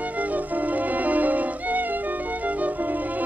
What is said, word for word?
(no speech)